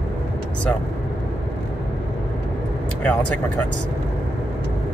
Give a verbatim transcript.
So, yeah, I'll take my cuts.